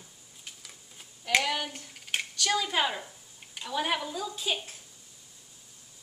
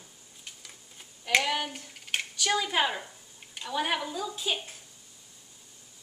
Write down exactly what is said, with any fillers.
And chili powder. I want to have a little kick.